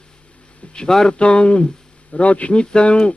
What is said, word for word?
czwartą rocznicę